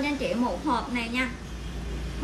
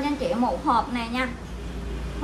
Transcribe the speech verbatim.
anh chị một hộp này nha.